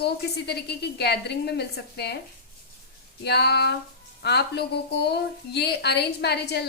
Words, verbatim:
वो किसी तरीके की गैदरिंग में मिल सकते हैं, या आप लोगों को ये अरेंज मैरिज है,